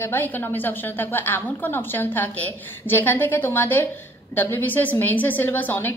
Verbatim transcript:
বা ইকোনমিক্স অপশনে থাকবে, এমন কোন অপশন থাকে যেখান থেকে তোমাদের ডব্লিউবিসিএস মেইনসের সিলেবাস অনেক